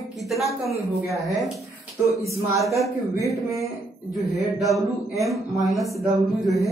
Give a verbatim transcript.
कितना कमी हो गया है, तो इस मार्कर के वेट में जो है डब्ल्यू एम माइनस डब्ल्यू जो है